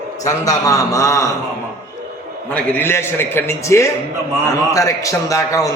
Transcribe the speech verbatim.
చందమామ. మనకి రిలేషన్ ఇక్కడి నుంచి అంతరిక్షం దాకా ఉంది.